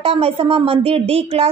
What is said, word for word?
Maisamma Mandir D class